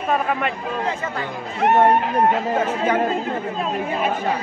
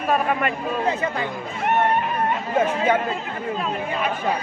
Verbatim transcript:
Kamay ko.